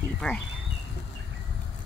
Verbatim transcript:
deeper.